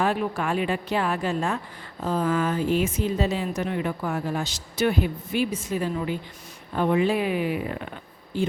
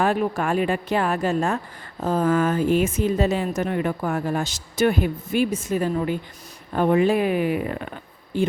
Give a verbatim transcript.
ಆಗಲೂ ಕಾಲಿಡೋಕ್ಕೆ ಆಗಲ್ಲ, A C ಇಲ್ದಲೇ ಅಂತಲೂ ಇಡೋಕ್ಕೂ ಆಗಲ್ಲ, ಅಷ್ಟು ಹೆವಿ ಬಿಸಿಲಿದೆ ನೋಡಿ. ಒಳ್ಳೆ ಇರೋ